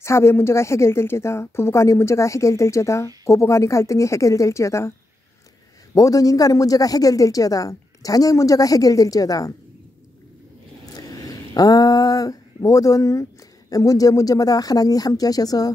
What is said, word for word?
사업의 문제가 해결될지어다. 부부간의 문제가 해결될지어다. 고부간의 갈등이 해결될지어다. 모든 인간의 문제가 해결될지어다. 자녀의 문제가 해결될지어다. 아, 모든 문제 문제마다 하나님이 함께 하셔서